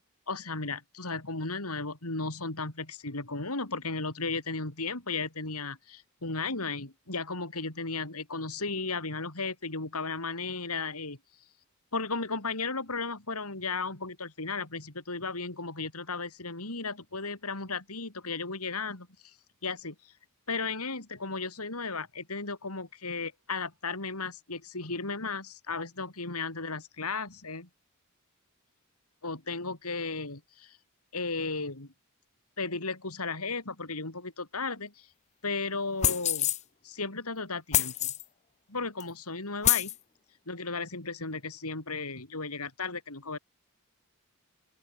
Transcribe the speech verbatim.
O sea, mira, tú sabes, como uno es nuevo, no son tan flexibles con uno, porque en el otro día yo tenía un tiempo, ya yo tenía un año ahí, ya como que yo tenía, eh, conocía bien a los jefes, yo buscaba la manera, eh, porque con mi compañero los problemas fueron ya un poquito al final, al principio todo iba bien, como que yo trataba de decirle, mira, tú puedes esperar un ratito, que ya yo voy llegando, y así. Pero en este, como yo soy nueva, he tenido como que adaptarme más y exigirme más. A veces tengo que irme antes de las clases o tengo que eh, pedirle excusa a la jefa porque llego un poquito tarde, pero siempre trato de estar a tiempo. Porque como soy nueva ahí, no quiero dar esa impresión de que siempre yo voy a llegar tarde, que nunca voy